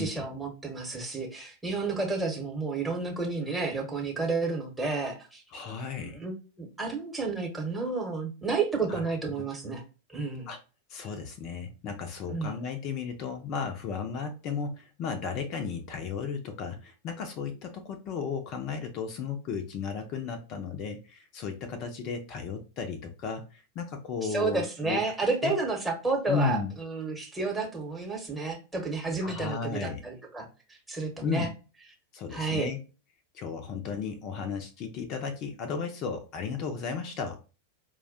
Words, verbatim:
支社を持ってますし、日本の方たちももういろんな国にね、旅行に行かれるので、はい。うん、あるんじゃないかな。ないってことはないと思いなるほど。ますね。うん。あ、そうですね。なんかそう考うん。えてみると、まあ不安があっても、まあ誰かに頼るとか、なんかそういったところを考えるとすごく気が楽になったので、そういった形で頼ったりとか、なんかそうでこう、うすね。ある程ね、度のサポートは、うん、うん、必要だと思いますね。特に初めての国だったはい。りとかするとうん、ね。そうですはい。ね。今日は本当にお話聞いていただき、アドバイスをありがとうございました。